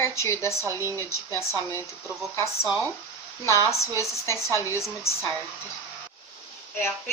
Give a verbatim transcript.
A partir dessa linha de pensamento e provocação, nasce o existencialismo de Sartre. É a